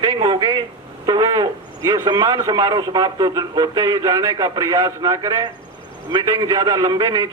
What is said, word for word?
होगी तो वो ये सम्मान समारोह समाप्त होते ही जाने का प्रयास ना करें। मीटिंग ज्यादा लंबी नहीं